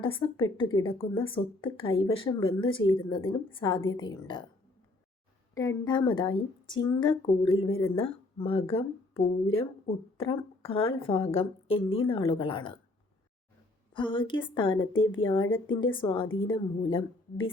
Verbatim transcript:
തടസ്സപ്പെട്ടു കിടക്കുന്ന സ്വത്ത് കൈവശം വന്നു ചേരുന്നതിനും സാധ്യതയുണ്ട്. രണ്ടാമതായി ചിങ്ങക്കൂറിൽ വരുന്ന മകം, പൂരം, ഉത്രം, കാൽഭാഗം എന്നീ നാളുകളാണ്. ഭാഗ്യസ്ഥാനത്തെ വ്യാഴത്തിൻ്റെ സ്വാധീനം മൂലം